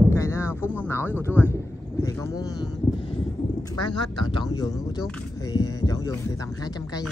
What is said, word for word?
Cây nó phúng không nổi cô chú ơi. Thì con muốn bán hết trọn vườn cô chú, thì trọn vườn thì tầm hai trăm cây.